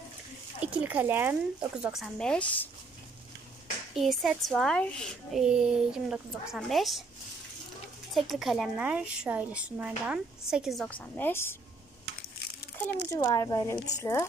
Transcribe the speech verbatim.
İkili kalem dokuz doksan beş. E, set var e, yirmi dokuz doksan beş. Tekli kalemler şöyle şunlardan sekiz doksan beş. Kalem ucu var böyle üçlü.